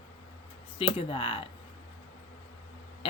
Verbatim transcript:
think of that.